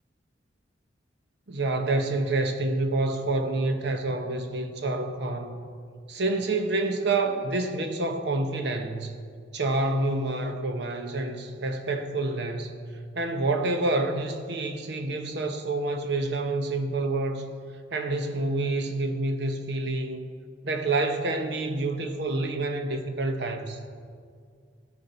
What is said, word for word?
Yeah, that's interesting because for me it has always been Shah Rukh Khan. Since he brings the this mix of confidence, charm, humor, romance, and respectfulness, and whatever he speaks, he gives us so much wisdom in simple words. And his movies give me this feeling that life can be beautiful even in difficult times.